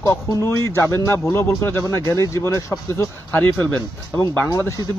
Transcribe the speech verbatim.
কখনোই যাবেন না, ভুলো ভুল করে যাবেন না, গেলেই জীবনের সবকিছু হারিয়ে ফেলবেন। এবং বাংলাদেশ